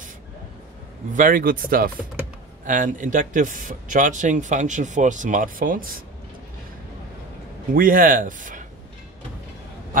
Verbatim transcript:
Very good stuff. An inductive charging function for smartphones. We have